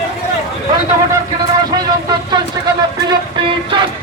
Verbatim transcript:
voter কেটে দেওয়া ষড়যন্ত্র চলছে কেন বিজেপি